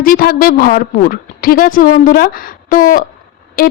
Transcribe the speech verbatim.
থাকবে ভরপুর। ঠিক আছে বন্ধুরা, তো